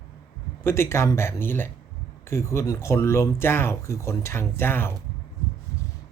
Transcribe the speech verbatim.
พฤติกรรมแบบนี้แหละคือคนคนล้มเจ้าคือคนชังเจ้า